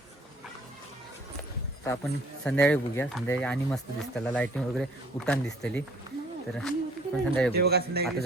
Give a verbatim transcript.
तर आपण संध्याकाळी बघूया, संध्याकाळी आणि मस्त दिसताला लाईटिंग वगैरे उठान दिसतली, तर पण संध्याकाळी